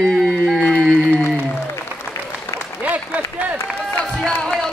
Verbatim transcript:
Yeah, Christian.